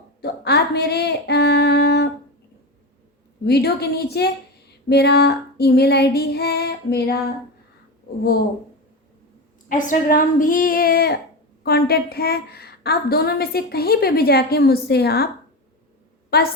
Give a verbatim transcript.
तो आप मेरे आ, वीडियो के नीचे मेरा ईमेल आईडी है, मेरा वो इंस्टाग्राम भी कांटेक्ट है। आप दोनों में से कहीं पे भी जाके मुझसे आप